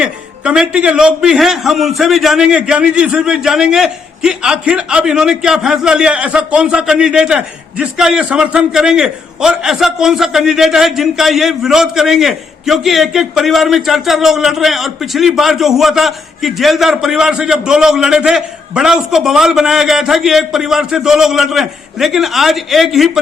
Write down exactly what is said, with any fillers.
Committee के लोग भी हैं, हम उनसे भी जानेंगे, ज्ञानी जी से भी जानेंगे कि आखिर अब इन्होंने क्या फैसला लिया। ऐसा कौन सा कैंडिडेट है जिसका ये समर्थन करेंगे और ऐसा कौन सा कैंडिडेट है जिनका ये विरोध करेंगे, क्योंकि एक एक परिवार में चार चार लोग लड़ रहे हैं। और पिछली बार जो हुआ था कि जेलदार परिवार से जब दो लोग लड़े थे, बड़ा उसको बवाल बनाया गया था कि एक परिवार से दो लोग लड़ रहे हैं, लेकिन आज एक ही